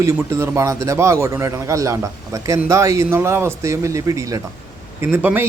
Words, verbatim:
പുലിമുട്ട് നിർമ്മാണത്തിൻ്റെ ഭാഗമായിട്ടുണ്ടായിട്ടാണ് കല്ലാണ്ട. അതൊക്കെ എന്തായി എന്നുള്ള അവസ്ഥയും വലിയ പിടിയില്ല കേട്ടോ. ഇന്നിപ്പോൾ മെയ്